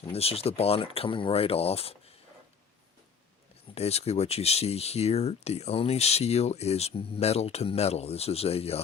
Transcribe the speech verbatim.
And this is the bonnet coming right off. And basically what you see here, the only seal is metal to metal. This is a uh,